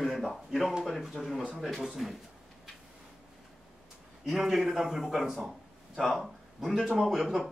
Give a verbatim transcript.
된다. 이런 것까지 붙여주는 거 상당히 좋습니다. 인용적인에 대한 불복 가능성. 자, 문제점하고 옆에서